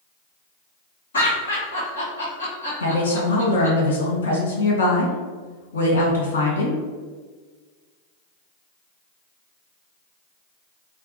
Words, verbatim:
Have they somehow learned of his own presence nearby? Were they out to find him?